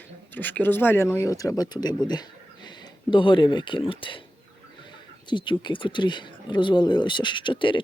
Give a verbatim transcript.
Трошки розваляно, його треба туди буде догори викинути. Ті тюки, котрі розвалилися, що чотири